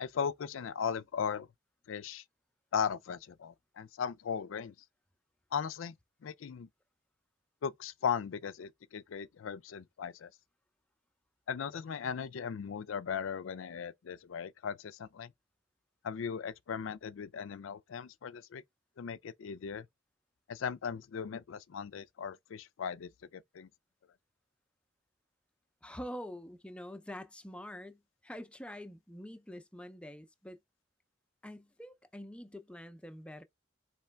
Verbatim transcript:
I focus on olive oil, fish, lot of vegetable, and some whole grains. Honestly, making cooks fun because it you can create herbs and spices. I've noticed my energy and mood are better when I eat this way consistently. Have you experimented with any meal times for this week to make it easier? I sometimes do meatless Mondays or fish Fridays to keep things different. Oh, you know, that's smart. I've tried meatless Mondays, but I think I need to plan them better.